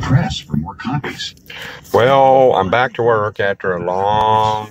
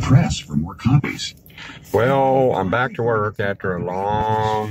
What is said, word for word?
press for more copies. Well, I'm back to work after a long